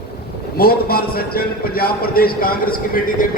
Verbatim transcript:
ਮੋਹਤਬਾਰ ਸੱਜਣ Punjab Pradesh Congress committee ਦੇ